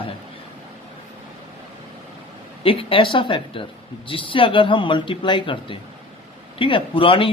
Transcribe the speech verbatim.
है। एक ऐसा फैक्टर जिससे अगर हम मल्टीप्लाई करते हैं, ठीक है, पुरानी